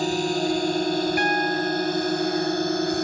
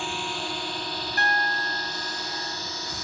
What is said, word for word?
(no speech)